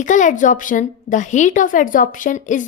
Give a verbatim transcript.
Adsorption. The heat of adsorption is